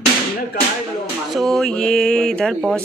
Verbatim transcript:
सो so, ये इधर बहुत